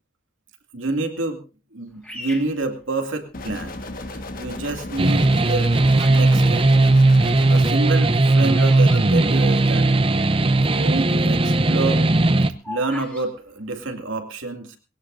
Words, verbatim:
You need to you need a perfect plan. You just need a next step. A single framework I can tell you is that you need to explore, learn about different options,